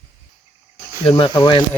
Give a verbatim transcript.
Yun mga kawayan,